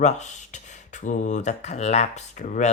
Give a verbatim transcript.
rushed to the collapsed road.